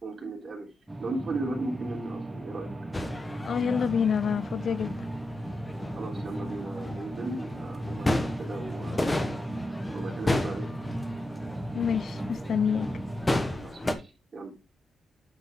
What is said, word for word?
ممكن نتقابل لو انت فاضي دلوقتي، ممكن ننزل اصلا، ايه رايك؟ اه يلا بينا، انا فاضية جدا. خلاص يلا بينا ننزل كده وبعد كده نتقابل. ماشي، مستنياك.